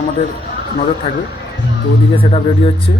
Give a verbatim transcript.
আমাদের নজর থাকবে। তো ওদিকে সেটা রেডি হচ্ছে।